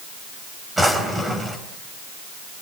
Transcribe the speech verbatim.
(no speech)